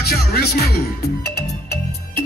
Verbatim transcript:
Y'all real smooth.